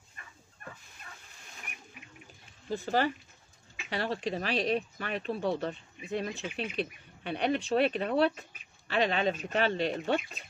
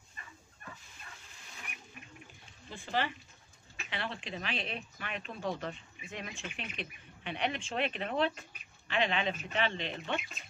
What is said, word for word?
بصوا بقى هناخد كده معايا ايه، معايا توم باودر زي ما انتم شايفين كده. هنقلب شويه كده اهوت على العلف بتاع البط